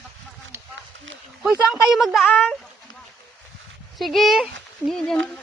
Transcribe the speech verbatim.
Hoy, saan kayo magdaan? Sige. Hindi, dyan.